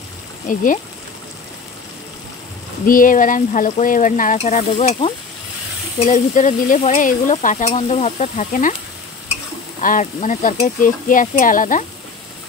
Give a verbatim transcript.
এই যে দিয়ে এবার আমি ভালো করে এবার নাড়াচাড়া দেবো। এখন তেলের ভিতরে দিলে পরে এগুলো কাঁচা গন্ধ ভাবটা থাকে না, আর মানে তরকারির টেস্টই আসে আলাদা।